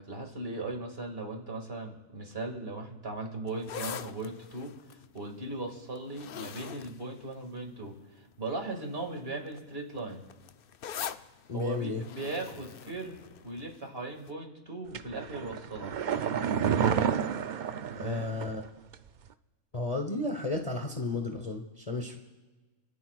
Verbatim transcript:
تلاحظ ال إيه آي مثلا لو انت مثلا مثال، لو انت عملت بوينت واحد وبوينت اتنين وقلت لي وصل لي ما بين البوينت واحد والبوينت اتنين، بلاحظ ان هو مش بيعمل ستريت لاين، هو بي... بياخد كيرف ويلف حوالين بوينت اتنين وفي الاخر يوصلها. آه هو دي حاجات على حسب الموديل اظن، عشان مش